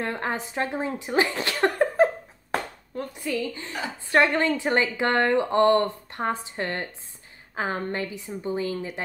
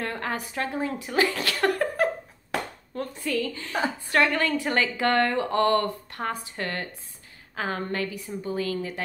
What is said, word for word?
So I was struggling to let go. Whoopsie. Struggling to let go of past hurts, um, maybe some bullying that they